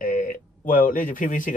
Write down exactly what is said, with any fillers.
誒 well 呢隻 P V C